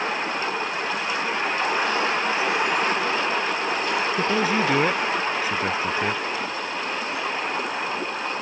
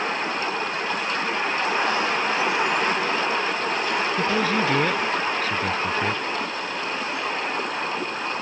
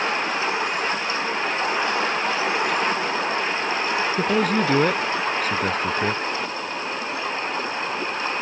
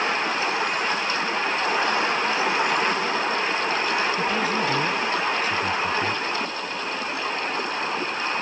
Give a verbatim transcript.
Suppose you do it, suggested Kit.